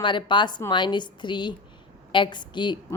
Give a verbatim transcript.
हमारे पास minus three x की